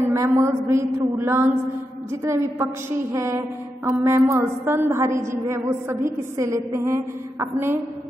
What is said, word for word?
Mammals breathe through lungs, जितने भी पक्षी है, मैमल्स स्तनधारी जीव है, वो सभी किससे लेते हैं? अपने